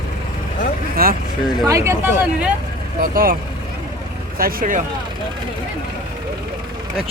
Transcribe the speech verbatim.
হ্যাঁ পাইকার দাম জানি রে কত চারশো টাকা একশো